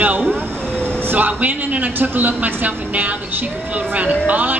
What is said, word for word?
No. So I went in and I took a look myself, and now that she could float around it. All I